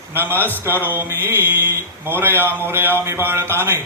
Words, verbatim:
नमस्करोमि. मोरया मोरया मी बाळता नाही.